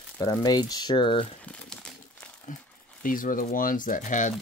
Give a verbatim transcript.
but I made sure these were the ones that had